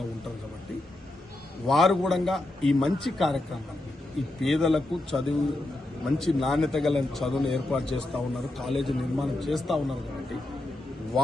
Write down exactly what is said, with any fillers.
ఉంటారు కాబట్టి వారు కూడా ఈ మంచి కార్యక్రమాన్ని ఈ పేదలకు చదువు మంచి నాణ్యత గల చదువును ఏర్పాటు చేస్తూ ఉన్నారు, కాలేజీ నిర్మాణం చేస్తూ ఉన్నారు కాబట్టి